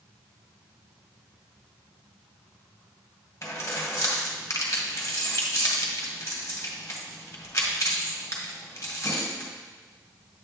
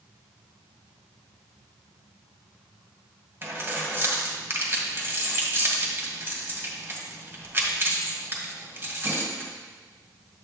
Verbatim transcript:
(no speech)